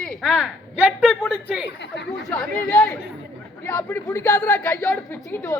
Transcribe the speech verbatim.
எட்டி பிடிச்சி நீ அப்படி பிடிக்காதடா கையோடு பிச்சுக்கிட்டு